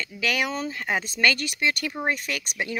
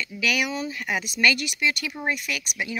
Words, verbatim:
down. Uh, this may just be a temporary fix, but you know